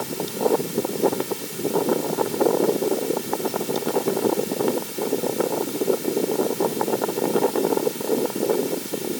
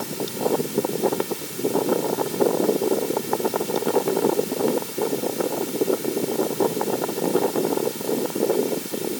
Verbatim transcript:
(no speech)